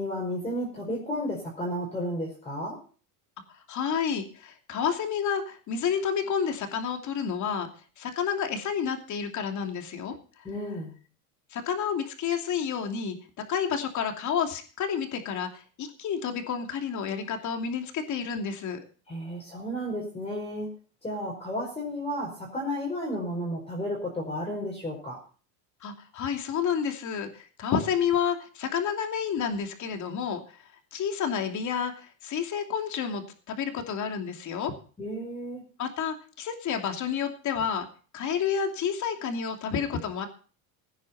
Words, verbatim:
は水に飛び込んで魚を取るんですか？あ、はい。カワセミが水に飛び込んで魚を取るのは、魚が餌になっているからなんですよ。うん。魚を見つけやすいように、高い場所から顔をしっかり見てから、一気に飛び込む狩りのやり方を身につけているんです。へえ、そうなんですね。じゃあ、カワセミは魚以外のものも食べることがあるんでしょうか？あ、はい、そうなんです。カワセミは魚がメインなんですけれども、小さなエビや水生昆虫も食べることがあるんですよ。へえ、また、季節や場所によっては、カエルや小さいカニを食べることもあ